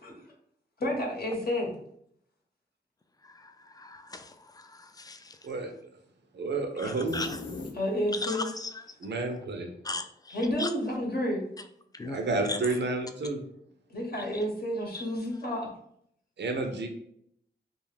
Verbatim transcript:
Greta, is it? What? Well, uh, is it? Man, play. They do on the grid. I got a three ninety-two. They got S C on shoes and socks. Energy.